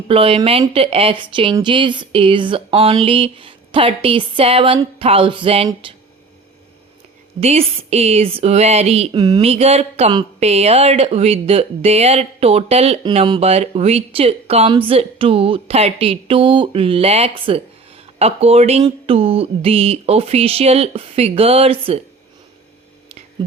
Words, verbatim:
employment exchanges is only thirty-seven thousand. This is very meager compared with their total number, which comes to thirty-two lakhs according to the official figures.